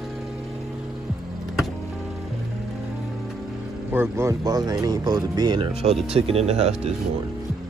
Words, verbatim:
Poor Grunge boss ain't even supposed to be in there, so they took it in the house this morning.